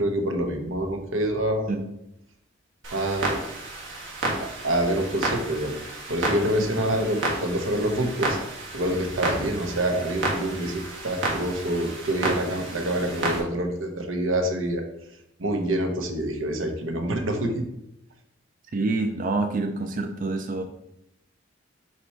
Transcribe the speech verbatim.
Creo que por lo mismo nunca he ido a, Mm. a, a ver un concierto. Yo. Por eso yo mencionaba cuando fueron los bunkers, igual que estaba bien, o sea, había un bunker que estaba famoso, que veía la, la cámara como control desde arriba, se veía muy lleno, entonces yo dije, ¿sabes qué? Menos mal no fui. Sí, no, quiero un concierto de eso